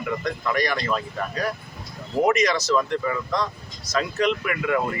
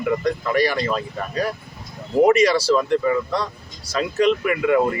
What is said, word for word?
தடையாணை வாங்கிட்டாங்க. மோடி அரசு வந்த பிறகு தான் சங்கல்ப் என்ற ஒரு